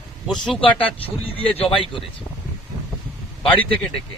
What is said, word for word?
পশু কাটার ছুরি দিয়ে জবাই করেছে বাড়ি থেকে ডেকে।